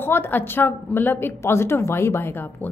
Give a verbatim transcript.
बहुत अच्छा, मतलब एक पॉजिटिव वाइब आएगा आपको।